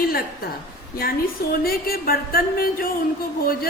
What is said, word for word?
लगता, यानी सोने के बर्तन में जो उनको भोजन